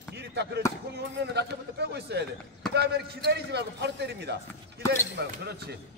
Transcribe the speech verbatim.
미리 딱 그렇지. 공이 오면은 낮게부터 빼고 있어야 돼. 그 다음에는 기다리지 말고 바로 때립니다. 기다리지 말고. 그렇지.